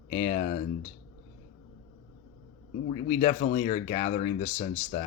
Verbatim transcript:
And we definitely are gathering the sense that